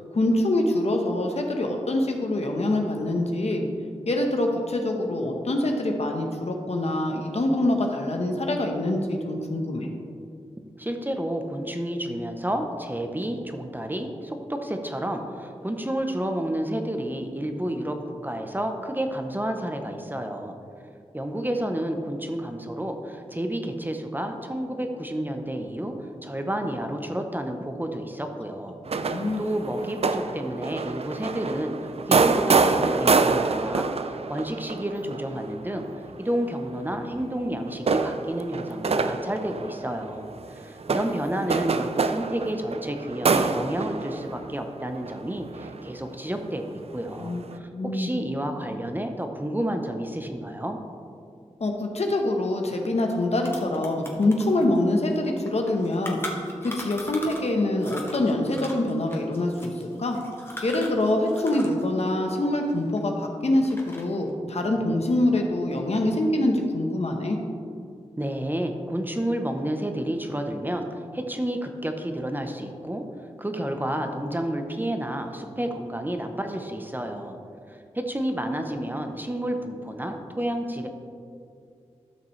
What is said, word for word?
곤충이 줄어서 새들이 어떤 식으로 영향을 받는지, 예를 들어 구체적으로 어떤 새들이 많이 줄었거나 이동 경로가 달라진 사례가 있는지 좀 궁금해. 실제로 곤충이 줄면서 제비, 종다리, 속독새처럼 곤충을 주로 먹는 새들이 일부 유럽 국가에서 크게 감소한 사례가 있어요. 영국에서는 곤충 감소로 제비 개체수가 천구백구십 년대 이후 절반 이하로 줄었다는 보고도 있었고요. 또 먹이 부족 때문에 일부 새들은 기존보다 더 번식 시기를 조정하는 등 이동 경로나 행동 양식이 바뀌는 현상도 관찰되고 있어요. 이런 변화는 결국 생태계 전체 균형에 영향을 줄 수밖에 없다는 점이 계속 지적되고 있고요. 혹시 이와 관련해 더 궁금한 점 있으신가요? 어, 구체적으로 제비나 정다리처럼 곤충을 먹는 새들이 줄어들면 그 지역 생태계에는 어떤 연쇄적인 변화가 일어날 수 있을까? 예를 들어 해충이 늘거나 식물 분포가 바뀌는 식으로 다른 동식물에도 영향이 생기는지 궁금하네. 네, 곤충을 먹는 새들이 줄어들면 해충이 급격히 늘어날 수 있고 그 결과 농작물 피해나 숲의 건강이 나빠질 수 있어요. 해충이 많아지면 식물 분포나 토양 질